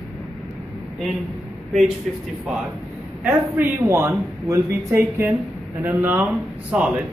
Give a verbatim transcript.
in page fifty-five, every one will be taken in a noun solid